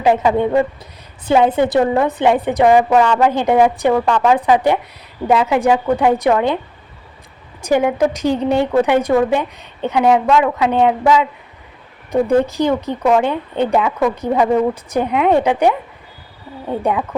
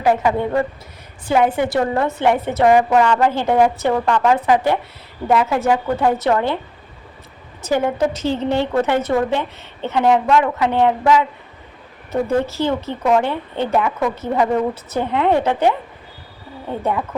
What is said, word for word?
ওটাই খাবে। এবার স্লাইসে চললো, স্লাইসে চড়ার পর আবার হেঁটে যাচ্ছে ওর পাপার সাথে, দেখা যাক কোথায় চড়ে। ছেলের তো ঠিক নেই কোথায় চড়বে, এখানে একবার ওখানে একবার, তো দেখি ও কী করে। এই দেখো কিভাবে উঠছে, হ্যাঁ এটাতে, এই দেখো।